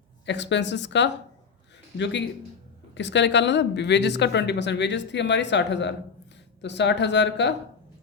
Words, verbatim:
Expenses का, जो कि किसका निकालना था, वेजेस का ट्वेंटी परसेंट। वेजेस थी हमारी साठ हज़ार, तो साठ हज़ार का